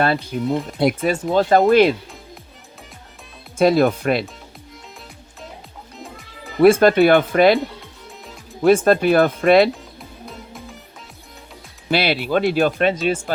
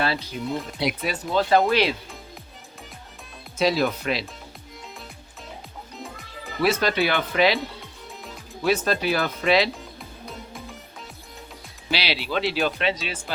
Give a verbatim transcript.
can't remove excess water with? Tell your friend. Whisper to your friend. Whisper to your friend. Mary, what did your friend whisper?